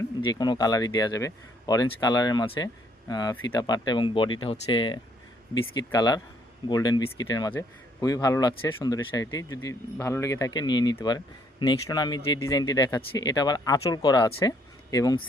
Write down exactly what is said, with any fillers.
যে কোনো কালারই দেওয়া যাবে। অরেঞ্জ কালারের মাঝে ফিতা পাটটা এবং বডিটা হচ্ছে বিস্কিট কালার, গোল্ডেন বিস্কিটের মাঝে, খুবই ভালো লাগছে সুন্দরী শাড়িটি। যদি ভালো লেগে থাকে নিয়ে নিতে পারেন। নেক্সট ওন আমি যে ডিজাইনটি দেখাচ্ছি এটা আবার আঁচল করা আছে এবং